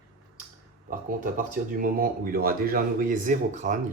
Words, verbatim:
Par contre, à partir du moment où il aura déjà un ouvrier zéro crâne,